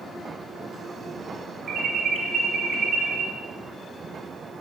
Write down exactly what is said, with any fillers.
(no speech)